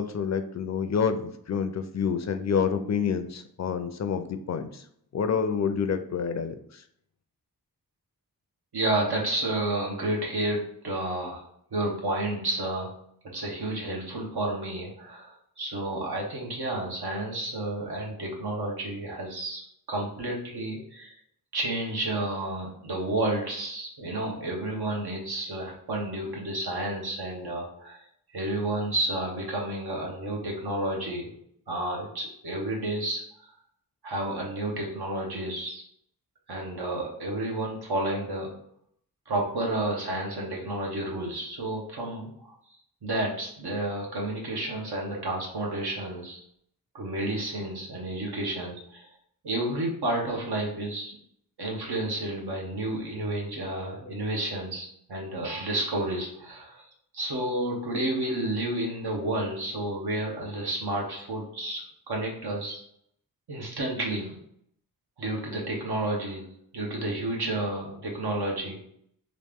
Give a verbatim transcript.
Also like to know your point of views and your opinions on some of the points. What all would you like to add, Alex? Yeah, that's uh, great. Here, uh, your points. Uh, it's a huge helpful for me. So I think yeah, science uh, and technology has completely changed uh, the worlds. You know, everyone it's uh, happened due to the science and uh, everyone's uh, becoming a new technology. Uh, it's every days have a new technologies and uh, everyone following the proper uh, science and technology rules. So from that, the communications and the transportations to medicines and education, every part of life is influenced by new inven- uh, innovations and uh, discoveries. So today we live in the world so where the smartphones connect us instantly due to the technology, due to the huge uh, technology.